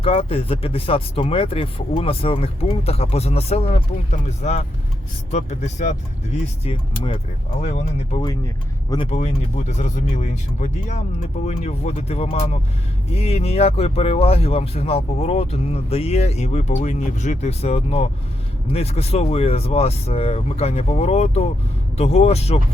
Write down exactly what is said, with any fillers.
Кати за п'ятдесят - сто метрів у населених пунктах, а поза населеними пунктами за сто п'ятдесят - двісті метрів. Але вони не повинні, вони повинні бути зрозумілі іншим водіям, не повинні вводити в оману. І ніякої переваги вам сигнал повороту не надає, і ви повинні вжити все одно, не скасовує з вас вмикання повороту, того, щоб